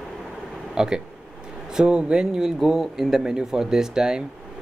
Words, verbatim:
Okay, so when you will go in the menu for this time,